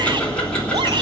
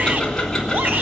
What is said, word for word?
(no speech)